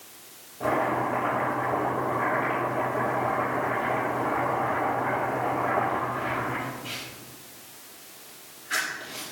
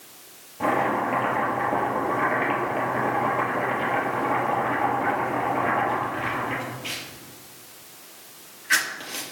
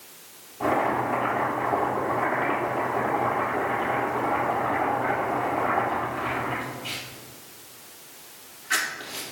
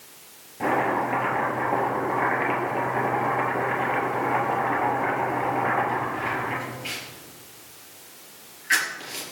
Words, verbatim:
(no speech)